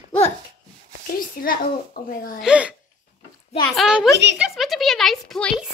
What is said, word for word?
Look. Can you see that? Oh, oh my god. That's uh, was this supposed to be a nice place?